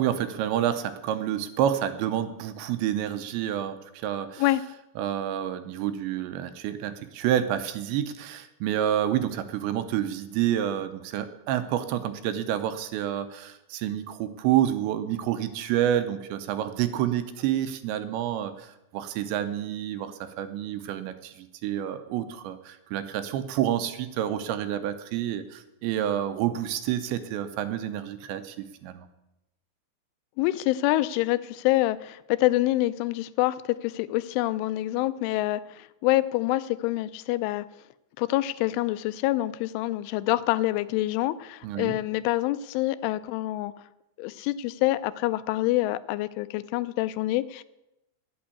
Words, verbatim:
Oui, en fait, finalement, l'art, ça comme le sport, ça demande beaucoup d'énergie, heu, en tout cas, Ouais. heu, au niveau du l'intellectuel intellectuel, pas physique. Mais, heu, oui, donc ça peut vraiment te vider, heu, donc c'est important, comme tu l'as dit, d'avoir ces, heu, ces micro-pauses ou, heu, micro-rituels, donc, heu, savoir déconnecter finalement, heu, voir ses amis, voir sa famille ou faire une activité, heu, autre que la création pour ensuite, heu, recharger la batterie et et heu, rebooster cette, heu, fameuse énergie créative, finalement. Oui, c'est ça, je dirais, tu sais, heu, bah, tu as donné l'exemple du sport, peut-être que c'est aussi un bon exemple, mais, heu, ouais, pour moi, c'est comme, heu, tu sais, bah, pourtant je suis quelqu'un de sociable en plus, hein, donc j'adore parler avec les gens, heu, Oui. mais par exemple si, heu, quand si tu sais, après avoir parlé, heu, avec, heu, quelqu'un toute la journée